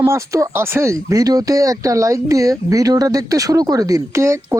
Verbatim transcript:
মাছ তো আছেই, ভিডিওতে একটা লাইক দিয়ে ভিডিওটা দেখতে শুরু করে দিন। কে